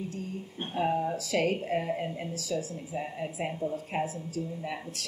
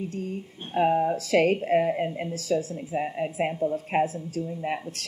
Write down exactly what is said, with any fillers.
three D uh, shape, uh, and, and this shows an exa example of Chasm doing that with